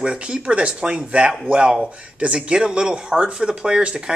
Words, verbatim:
With a keeper that's playing that well, does it get a little hard for the players to kind